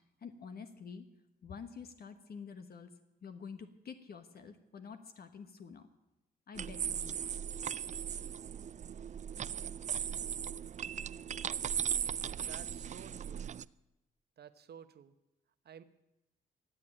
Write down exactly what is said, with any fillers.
And honestly, once you start seeing the results, you're going to kick yourself for not starting sooner. I bet you on that. That's so true. That's so true. I